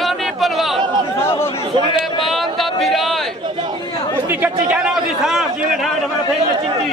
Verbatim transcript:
सुलेमान दा बिराए उसकी कच्ची कहना उसी साफ जी बैठा माथे में चिंटी